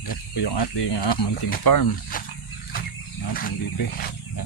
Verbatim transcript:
Yan po yung ating uh, munting farm. At nandito eh.